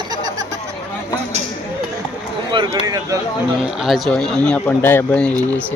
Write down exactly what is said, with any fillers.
આ જો અહીંયા પણ ડાયા બની રહી છે.